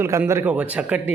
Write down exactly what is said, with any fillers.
అందరికీ ఒక చక్కటి